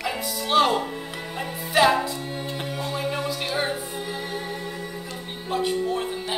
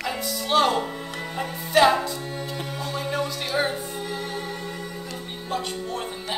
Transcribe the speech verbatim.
I'm slow. I'm fat. All I know is the earth. It'll be much more than that.